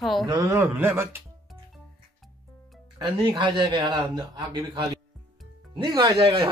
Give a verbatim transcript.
हो नाही बघ नहीं खाया जाएगा यार, आगे भी खा ली नहीं खाया जाएगा।